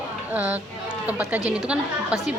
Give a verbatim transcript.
uh, tempat kajian itu kan pasti